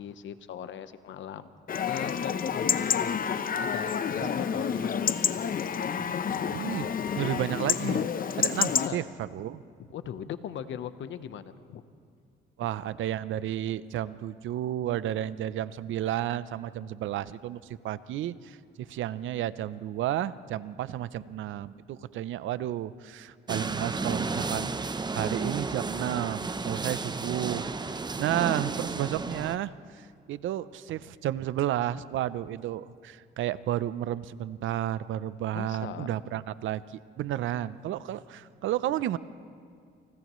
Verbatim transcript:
shift sore, shift malam. Lebih banyak lagi. Ada enam shift aku. Waduh, itu pembagian waktunya gimana? Wah, ada yang dari jam tujuh, ada yang dari jam sembilan sama jam sebelas. Itu untuk shift pagi, shift siangnya ya jam dua, jam empat sama jam enam. Itu kerjanya waduh, paling males kalau misalkan hari ini jam enam, selesai subuh. Nah, besoknya itu shift jam sebelas. Waduh, itu kayak baru merem sebentar, baru bahan, udah berangkat lagi. Beneran. Kalau kalau kalau kamu gimana?